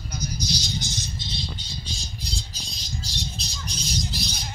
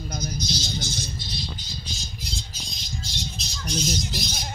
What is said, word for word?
Hello दोस्तों।